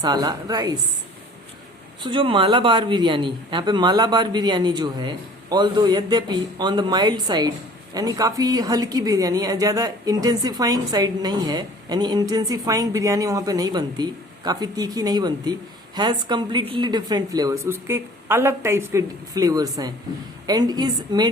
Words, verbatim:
मसाला rice. सो so, जो मालाबार बिरयानी, यहाँ पे मालाबार बिरयानी जो है, ऑल्दो यद्यपि ऑन द माइल्ड साइड, यानी काफी हल्की बिरयानी है, ज्यादा इंटेंसिफाइंग साइड नहीं है, यानी इंटेंसिफाइंग बिरयानी वहां पे नहीं बनती, काफी तीखी नहीं बनती। हैज कम्प्लीटली डिफरेंट फ्लेवर्स, उसके अलग टाइप्स के फ्लेवर्स हैं, एंड इज मेड